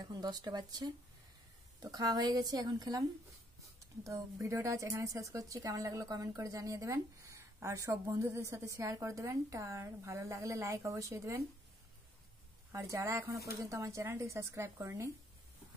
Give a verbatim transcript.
এখন দশটা বাজছে। তো খাওয়া হয়ে গেছে, এখন খেলাম। তো ভিডিওটা আজ এখানে শেষ করছি। কেমন লাগলো কমেন্ট করে জানিয়ে দেবেন, আর সব বন্ধুদের সাথে শেয়ার করে দেবেন। আর ভালো লাগলে লাইক অবশ্যই দেবেন। আর যারা এখনো পর্যন্ত আমার চ্যানেলটি সাবস্ক্রাইব করেনি